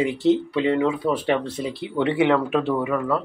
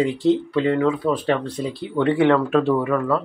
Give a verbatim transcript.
എനിക്ക് പുലിയന്നൂർ പോസ്റ്റ് ഓഫീസിലേക്ക് ഒരു കിലോമീറ്റർ ദൂരമുള്ള